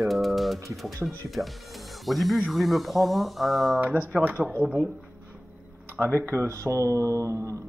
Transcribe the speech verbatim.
euh, qui fonctionne super. Au début, je voulais me prendre un aspirateur robot avec son,